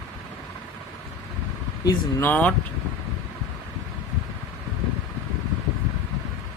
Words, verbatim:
is not